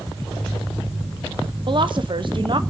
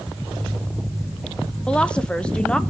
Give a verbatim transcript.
Philosophers do not